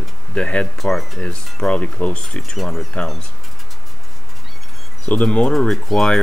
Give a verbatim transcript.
the head part is probably close to two hundred pounds. So the motor requires